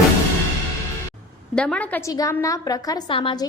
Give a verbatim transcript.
દમણકચ્છી ગામના પ્રખર સામાજિક